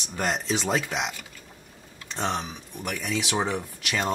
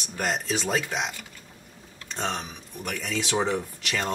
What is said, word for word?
that is like that. Um, like any sort of channel